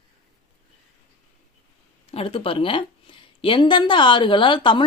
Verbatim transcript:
அடுத்து பாருங்க, எந்தெந்த ஆறுகளால் தமிழ்